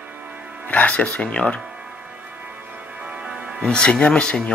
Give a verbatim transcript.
Gracias, Señor. Enséñame, Señor,